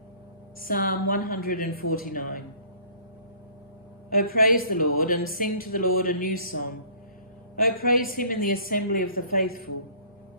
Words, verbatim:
Psalm one hundred forty-nine. O praise the Lord, and sing to the Lord a new song. O praise him in the assembly of the faithful.